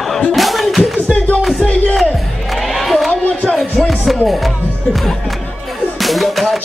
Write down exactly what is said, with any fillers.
How many keep this thing going? Say yeah. Well, I want y'all to drink some more.